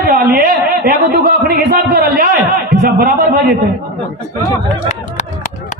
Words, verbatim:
लिए एगो दूगो अखनी हिसाब करल जाए, हिसाब बराबर भ जेतै।